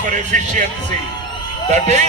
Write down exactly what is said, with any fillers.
for efficiency. That is